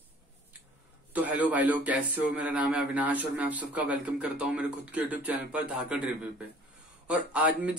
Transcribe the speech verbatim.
तो हेलो भाई लोग, कैसे हो? मेरा नाम है अविनाश और मैं आप सबका वेलकम करता हूँ मेरे खुद के यूट्यूब चैनल पर धाकड़ रिव्यू पे। और आज मैं